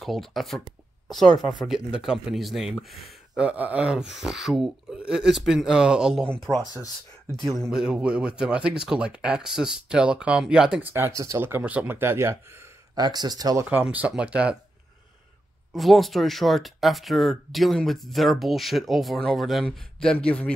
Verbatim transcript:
called. I for, sorry if I'm forgetting the company's name. Uh, uh, shoot, it's been uh, a long process dealing with, with with them. I think it's called like Access Telecom. Yeah, I think it's Access Telecom or something like that. Yeah, Access Telecom, something like that. Long story short, after dealing with their bullshit over and over them, them giving me